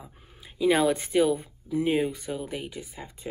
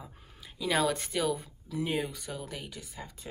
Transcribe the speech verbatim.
you know, it's still new, so they just have to